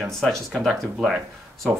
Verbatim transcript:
and such as conductive black. So